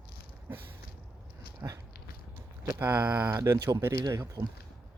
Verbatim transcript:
จะพาเดินชมไปเรื่อยๆครับผม